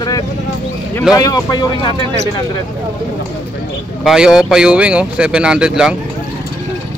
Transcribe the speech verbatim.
Yung Bio Opa Ewing natin, seven hundred. Bio Opa Ewing, oh, seven hundred lang.